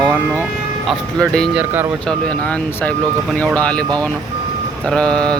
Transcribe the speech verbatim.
भावांनो असलं डेंजर कारवा चालू आहे ना, आणि साहेब लोक पण एवढं आले भावांनो. तर